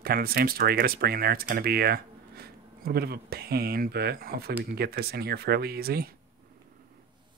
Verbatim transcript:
kind of the same story. You got a spring in there. It's going to be a little bit of a pain, but hopefully we can get this in here fairly easy.